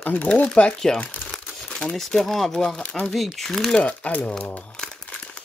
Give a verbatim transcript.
un gros pack en espérant avoir un véhicule. Alors,